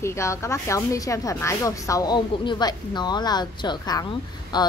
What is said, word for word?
Thì uh, các bác kéo ôm ly cho em thoải mái rồi. Sáu ôm cũng như vậy, nó là trở kháng uh,